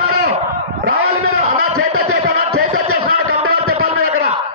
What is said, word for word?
రావాలి మీరు అలా చేత చేత చేత చేస్తున్నారు కంపెనీ చెప్పాలి మీరు అక్కడ